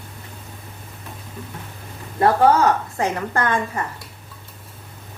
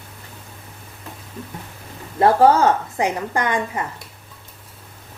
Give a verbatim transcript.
แล้วก็ใส่น้ำตาลค่ะ